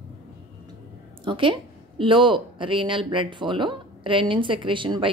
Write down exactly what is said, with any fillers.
Okay, low renal blood flow, renin secretion by